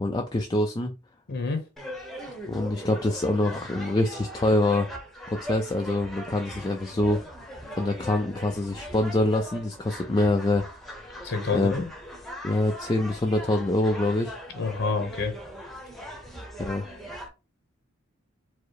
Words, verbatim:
und abgestoßen. Mhm. Und ich glaube, das ist auch noch ein richtig teurer Prozess. Also man kann es nicht einfach so von der Krankenkasse sich sponsern lassen. Das kostet mehrere zehntausend äh, ja, zehn bis hunderttausend Euro, glaube ich. Aha, okay. Ja.